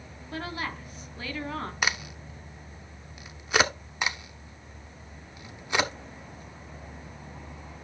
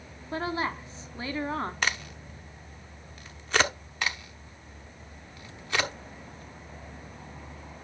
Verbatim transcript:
But alas, later on,